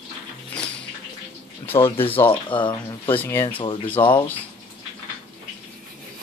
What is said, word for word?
until it dissolves. Uh, placing it until it dissolves.